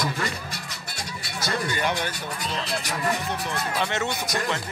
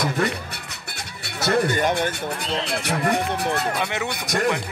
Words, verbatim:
Ameruhusu